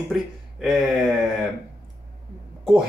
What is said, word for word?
sempre é, correto.